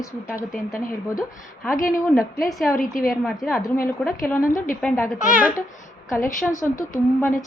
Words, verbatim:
Suit ಆಗುತ್ತೆ ಅಂತಲೇ ಹೇಳ್ಬೋದು. ಹಾಗೆ ನೀವು ನೆಕ್ಲೆಸ್ ಯಾವ ರೀತಿ ವೇರ್ ಮಾಡ್ತೀರಾ ಅದ್ರ ಮೇಲೂ ಕೂಡ ಕೆಲವೊಂದೊಂದು ಡಿಪೆಂಡ್ ಆಗುತ್ತೆ. ಬಟ್ ಕಲೆಕ್ಷನ್ಸ್ ಅಂತೂ ತುಂಬಾ